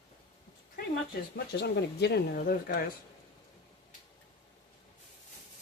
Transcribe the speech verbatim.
It's pretty much as much as I'm going to get into those guys.